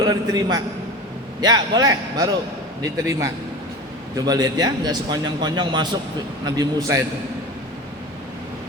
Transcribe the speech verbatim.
Kalau diterima, ya boleh, baru diterima. Coba lihat ya, nggak sekonyong-konyong masuk Nabi Musa itu.